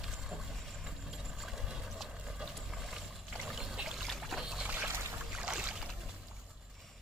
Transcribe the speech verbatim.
(no speech)